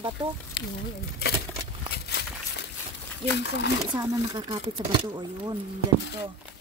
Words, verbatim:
Bato. Ayan. Yun, so hindi sana nakakapit sa bato. O yun, ganito.